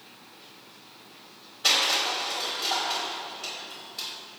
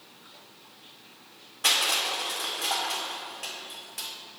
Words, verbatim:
(no speech)